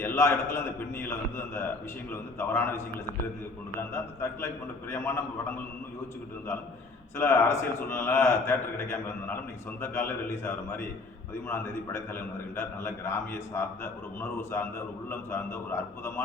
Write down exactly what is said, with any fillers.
எல்லா இடத்துல அந்த பெண்ணிகளை வந்து அந்த விஷயங்களை வந்து தவறான விஷயங்களை சித்தரித்து கொண்டு தான் இருந்தால் அந்த தக்லைஃப் போன்ற பிரியமான படங்கள் இன்னும் யோசிச்சுக்கிட்டு இருந்தாலும் சில அரசியல் சூழ்நிலை தேட்டர் கிடைக்காம இருந்தனாலும் இன்றைக்கி சொந்த காலில் ரிலீஸ் ஆகிற மாதிரி பதிமூணாம் தேதி படைத்தலைவன் வருகின்றார். நல்ல கிராமிய சார்ந்த ஒரு உணர்வு சார்ந்த ஒரு உள்ளம் சார்ந்த ஒரு அற்புதமான